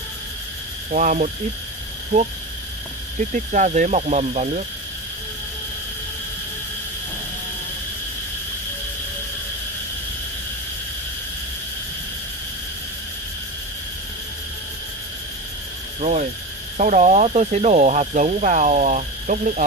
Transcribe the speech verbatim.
Hòa một ít thuốc kích thích da dế mọc mầm vào nước. Rồi, sau đó tôi sẽ đổ hạt giống vào cốc nước ấm.